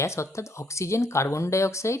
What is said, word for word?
gas অর্থাৎ oxygen, carbon dioxide